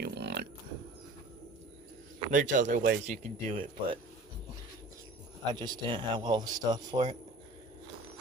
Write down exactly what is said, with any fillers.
you want. There's other ways you can do it, but I just didn't have all the stuff for it.